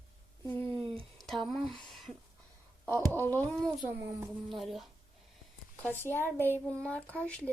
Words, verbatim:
Hmm, tamam. Al alalım o zaman bunları. Kasiyer bey, bunlar kaç lira?